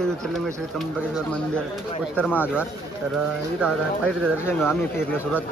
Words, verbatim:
ज्योतिर्लिंगेश्वर त्र्यंबकेश्वर मंदिर उत्तर महाद्वार. तर इथं पायरीचं दर्शन घेऊ आम्ही फिरलो सुरुवात